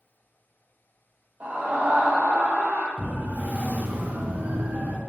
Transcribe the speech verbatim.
(no speech)